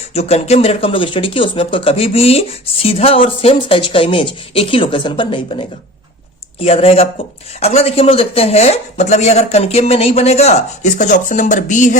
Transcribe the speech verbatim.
जो कनकेव मेरठ का हम लोग स्टडी किए उसमें आपका कभी भी सीधा और सेम साइज का इमेज एक ही लोकेशन पर नहीं बनेगा, याद रहेगा आपको। अगला देखिए हम लोग देखते हैं, मतलब ये अगर कनकेव में नहीं बनेगा, इसका जो ऑप्शन नंबर बी है